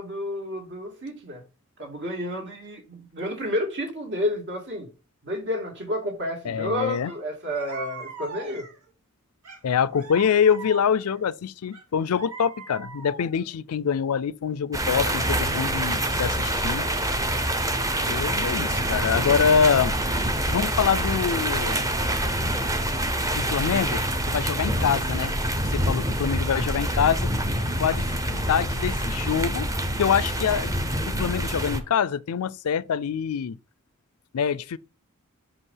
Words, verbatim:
do, do City, né? Acabou ganhando e ganhando o primeiro título deles. Então, assim, doideira, não chegou a acompanhar esse é. jogo, essa, esse torneio? É, acompanhei, eu vi lá o jogo, assisti. Foi um jogo top, cara. Independente de quem ganhou ali, foi um jogo top, um jogo bom de assistir. É isso, cara. Agora, vamos falar do, do Flamengo. Vai jogar em casa, né? Você falou que o Flamengo vai jogar em casa. Qual a dificuldade desse jogo? Que eu acho que a, o Flamengo jogando em casa tem uma certa ali, né, dificuldade